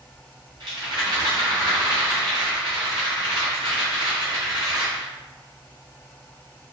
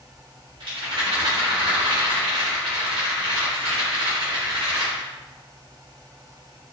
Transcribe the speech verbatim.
(no speech)